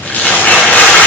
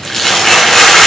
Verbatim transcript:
(no speech)